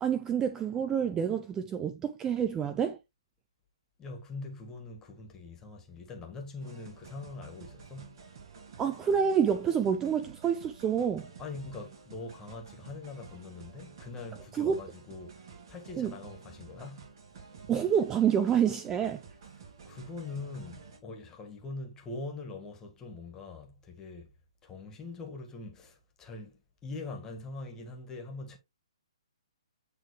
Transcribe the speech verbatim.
아니 근데 그거를 내가 도대체 어떻게 해줘야 돼? 야, 근데 그거는 그분 되게 이상하신 게 일단 남자친구는 그 상황을 알고 있었어? 아 그래 옆에서 멀뚱멀뚱 서 있었어. 아니 그러니까 너 강아지가 하늘나라 건넜는데 그날 굳이 그거 와가지고 팔찌차 어, 나가고 가신 거야? 어, 밤 열한 시에. 그거는 어 야, 잠깐 이거는 조언을 넘어서 좀 뭔가 되게 정신적으로 좀 잘 이해가 안 가는 상황이긴 한데 한번